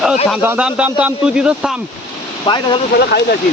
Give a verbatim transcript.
थांब थांब थांब थांब थांब तू तिथंच थांब. पाय नका सगळं खाली जाशील.